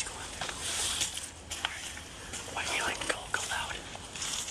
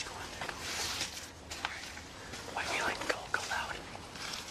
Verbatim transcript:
Go on there. Why do you like go, go loud?